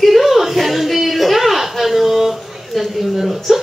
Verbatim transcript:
けどキャンベルがあのなんていうんだろう、ちょっ